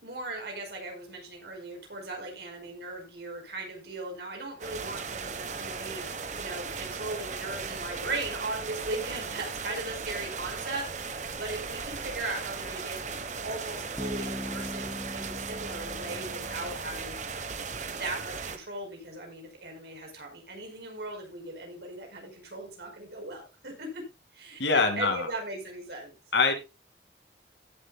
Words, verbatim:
more, I guess, like I was mentioning earlier, towards that like anime nerve gear kind of deal. Now, I don't really want to necessarily, you know, control the nerves in my brain, obviously, because that's kind of a scary concept. But if we can figure out how to make it almost fully immersive in a similar way without having that much control, because I mean, if anime has taught me anything in the world, if we give anybody that kind of control, it's not going to go well. Yeah, If no. that makes any sense. I